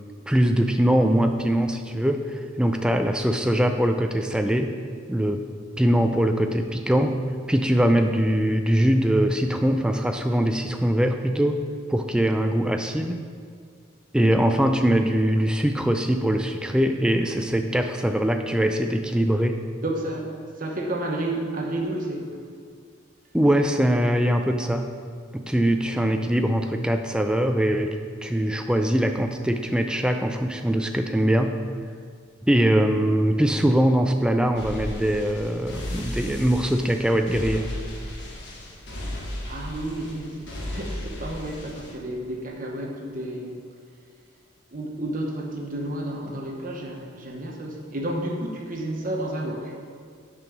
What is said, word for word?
plus de piment ou moins de piment si tu veux. Donc tu as la sauce soja pour le côté salé, le piment pour le côté piquant, puis tu vas mettre du, du jus de citron, enfin ce sera souvent des citrons verts plutôt, pour qu'il y ait un goût acide. Et enfin tu mets du, du sucre aussi pour le sucré, et c'est ces quatre saveurs-là que tu vas essayer d'équilibrer. Donc ça, ça fait comme un agridulcé. Ouais, il y a un peu de ça. Tu, tu fais un équilibre entre quatre saveurs et tu choisis la quantité que tu mets de chaque en fonction de ce que tu aimes bien. Et euh, puis souvent dans ce plat-là, on va mettre des, euh, des morceaux de cacahuètes grillées. Ah oui, c'est pas vrai ça, parce que des, des cacahuètes ou, des, ou, ou d'autres types de noix dans, dans les plats, j'aime bien ça aussi. Et donc du coup, tu cuisines ça dans un wok.